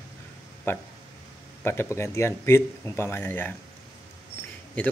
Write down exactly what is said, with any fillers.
pada pergantian bit umpamanya ya. Itu